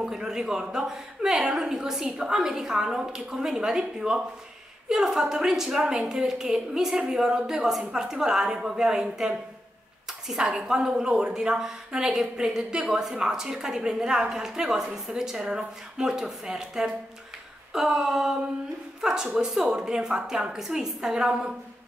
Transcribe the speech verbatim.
che non ricordo, ma era l'unico sito americano che conveniva di più. Io l'ho fatto principalmente perché mi servivano due cose in particolare. Poi ovviamente si sa che quando uno ordina non è che prende due cose, ma cerca di prendere anche altre cose, visto che c'erano molte offerte. Um, faccio questo ordine infatti anche su Instagram